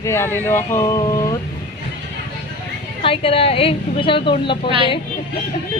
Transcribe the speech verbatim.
आलेलो आहोत. काय करा ए तुझ्याला तोंड लपवते.